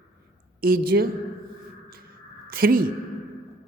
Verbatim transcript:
is three.